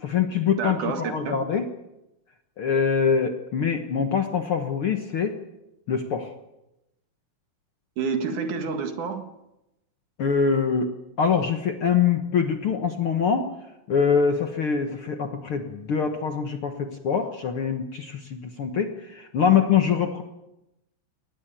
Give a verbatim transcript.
Ça fait un petit bout de temps que je vais regarder. Euh, mais mon passe-temps favori, c'est le sport. Et tu fais quel genre de sport? Euh, alors, je fais un peu de tout en ce moment. Euh, ça fait, ça fait à peu près deux à trois ans que je n'ai pas fait de sport. J'avais un petit souci de santé. Là, maintenant, je reprends.